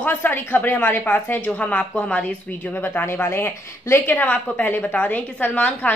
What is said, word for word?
बहुत सारी खबरें हमारे पास हैं जो हम आपको हमारी इस वीडियो में बताने वाले हैं, लेकिन हम आपको पहले बता दें कि सलमान खान